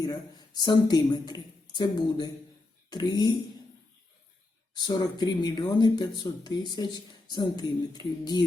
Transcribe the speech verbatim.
сантиметри. Це буде сорок три мільйони п'ятсот тисяч сантиметрів.